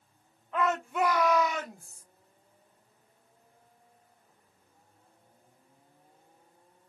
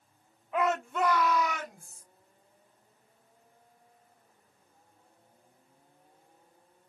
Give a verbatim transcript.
Advance!